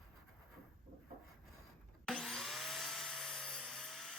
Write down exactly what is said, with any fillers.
(no speech)